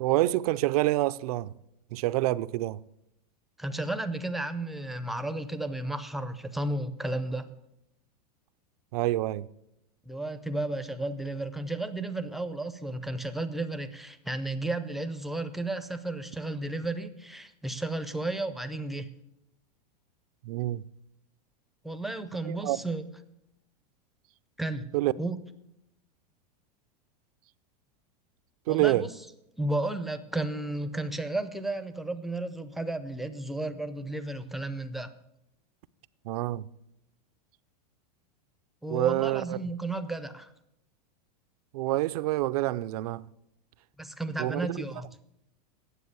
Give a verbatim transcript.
هو يوسف كان شغال ايه اصلا؟ كان شغال قبل كده؟ كان شغال قبل كده يا عم، مع راجل كده بيمحر الحيطان والكلام ده. ايوه ايوه. دلوقتي بقى بقى شغال دليفري. كان شغال دليفري الاول، اصلا كان شغال دليفري. يعني جه قبل العيد الصغير كده، سافر اشتغل دليفري. اشتغل شويه وبعدين جه. مم. والله وكان بص. كان تقول ايه؟ قول. تقول والله ايه؟ بص بقول لك كان كان شغال كده، يعني كان ربنا رزقه بحاجه قبل العيد الصغير برضه، دليفري وكلام من ده. اه. والله و العظيم كان واد جدع. هو يوسف ايوه جدع من زمان. بس كان بتاع ومن بنات يا.